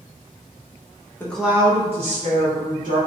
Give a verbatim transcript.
The cloud of despair grew dark.